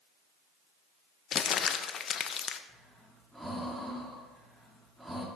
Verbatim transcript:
(no speech)